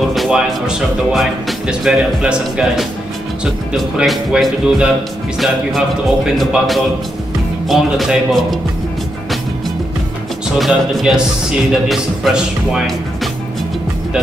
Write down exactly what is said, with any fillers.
pour the wine or serve the wine. This very unpleasant guy. So the correct way to do that is that you have to open the bottle on the table so that the guests see that it's fresh wine.